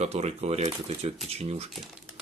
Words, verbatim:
который ковырять вот эти вот печенюшки.